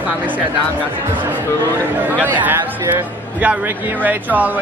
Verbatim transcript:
Finally sat down, got to get some food. We got oh, the yeah. apps here. We got Ricky and Rachel all the way